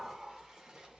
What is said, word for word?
(no speech)